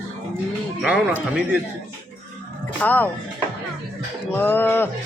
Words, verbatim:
নাও না আমি দিয়েছি খাও ও